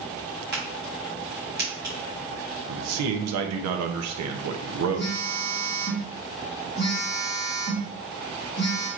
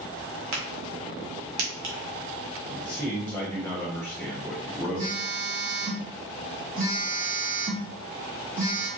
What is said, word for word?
It seems I do not understand what you wrote.